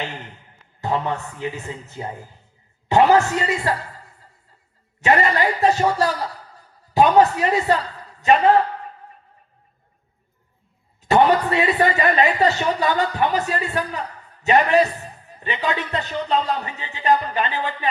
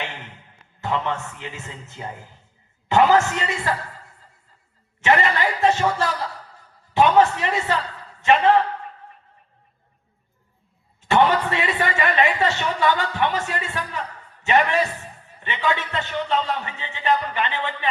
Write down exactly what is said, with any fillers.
Thomas एडिसनची आहे. Thomas Edison ज्याने लाईटचा शोध लावला, थॉमस एडिसन ज्यानं थॉमस एडिसन ज्याने लाईटचा शोध लावला, थॉमस एडिसन ज्या वेळेस रेकॉर्डिंगचा शोध लावला, म्हणजे जे काय आपण गाणे वाटणे